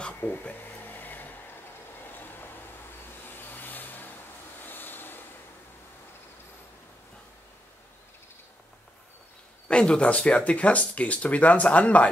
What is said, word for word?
open. Wenn du das fertig hast, gehst du wieder ans Anmalen.